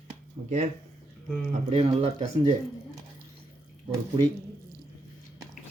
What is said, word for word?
okay, அப்படியே நல்லா பிசைஞ்சு ஒரு புடி